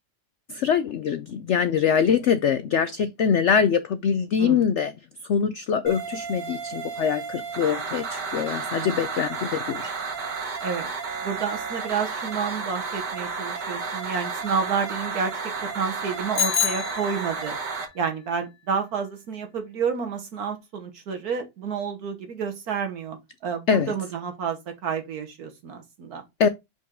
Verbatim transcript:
Sıra yani realitede gerçekte neler Hıı. yapabildiğim de sonuçla örtüşmediği için bu hayal kırıklığı ortaya çıkıyor. Yani sadece beklenti de değil. Evet, burada aslında biraz şundan bahsetmeye çalışıyorsun, yani sınavlar benim gerçek potansiyelimi ortaya koymadı. Yani ben daha fazlasını yapabiliyorum ama sınav sonuçları bunu olduğu gibi göstermiyor. Eee, burada mı Evet. daha fazla kaygı yaşıyorsun aslında? E